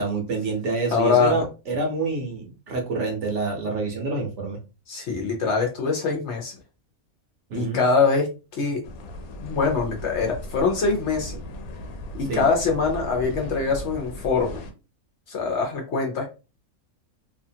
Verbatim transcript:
muy pendiente a eso y eso Ahora, era, era muy recurrente, la, la revisión de los informes. sí, literal estuve seis meses. Y Ujú. cada vez que, bueno, literal, era- fueron seis meses. Y cada Sí, semana había que entregar sus informes. O sea, hazle cuenta